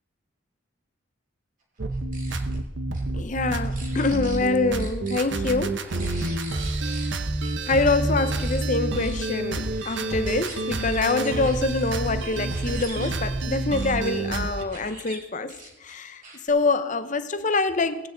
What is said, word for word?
Yeah, well, thank you. I will also ask you the same question after this because I wanted to also to know what relaxes you the most, but definitely I will uh, answer it first. So, uh, first of all, I would like